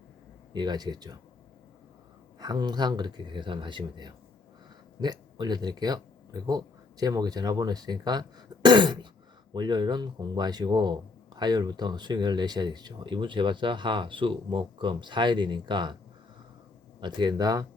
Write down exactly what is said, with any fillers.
이해가시겠죠? 항상 그렇게 계산하시면 돼요. 네, 올려드릴게요. 그리고 제목에 전화번호 있으니까 월요일은 공부하시고 화요일부터 수익을 내셔야 되겠죠. 이번 주 해봤자 하, 수, 목, 금 사 일이니까 어떻게 된다?